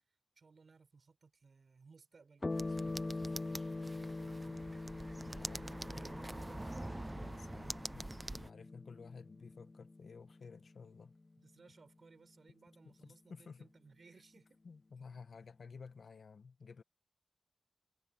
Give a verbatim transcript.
ان شاء الله نعرف نخطط لمستقبل عرفنا كل واحد بيفكر في ايه، وخير ان شاء الله. ما تسرقش افكاري بس عليك بعد ما خلصنا طيب انت من غيري. هاجي- هجيبك معايا يا عم، اجيب